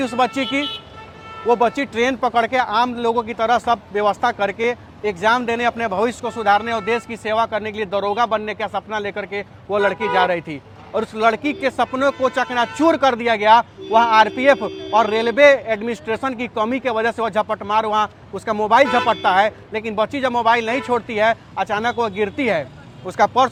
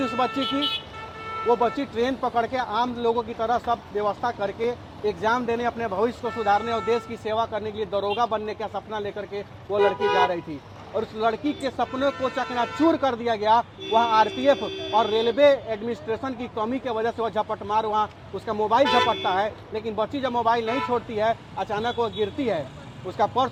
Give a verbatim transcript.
उस बच्ची की, वो बच्ची ट्रेन पकड़ के आम लोगों की तरह सब व्यवस्था करके एग्जाम देने, अपने भविष्य को सुधारने और देश की सेवा करने के लिए दरोगा बनने का सपना लेकर के वो लड़की जा रही थी और उस लड़की के सपनों को चकनाचूर कर दिया गया। वहाँ आरपीएफ और रेलवे एडमिनिस्ट्रेशन की कमी के वजह से वो झपट मार वहाँ उसका मोबाइल झपटता है, लेकिन बच्ची जब मोबाइल नहीं छोड़ती है, अचानक वो गिरती है, उसका पर्स